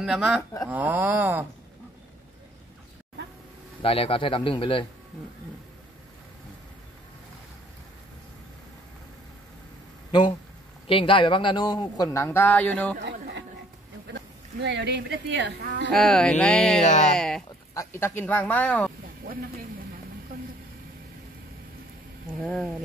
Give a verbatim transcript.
นะมะอ๋อได้แล้วก็ใช้ตำลึงไปเลยนูเก่งได้ไปบ้างนะนูคนหนังตาอยู่นูเหนื่อยเดี๋ยวดิไม่ได้เตี้ยเออเห็นไหมอีตากินฟางไหมอ่ะ